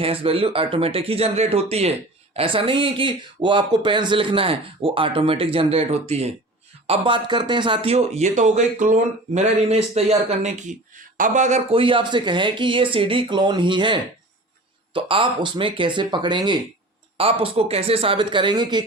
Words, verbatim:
Hash value automatic ही generate होती है। ऐसा नहीं है कि वो आपको पेन से लिखना है, वो ऑटोमेटिक जनरेट होती है। अब बात करते हैं साथियों, ये तो हो गई क्लोन मिरर इमेज तैयार करने की। अब अगर कोई आपसे कहे कि ये सीडी क्लोन ही है तो आप उसमें कैसे पकड़ेंगे, आप उसको कैसे साबित करेंगे कि